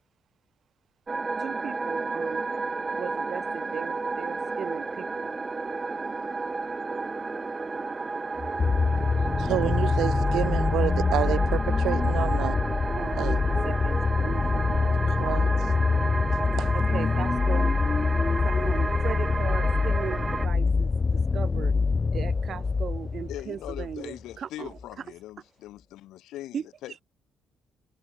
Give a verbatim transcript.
Two people um was arrested. They were they were skimming people. So when you say skimming, what are they, are they perpetrating on the uh, cards? Okay, Costco um, credit card skimming devices discovered at Costco in yeah, Pennsylvania. You know them things that steal from you. Them, them, the machines that take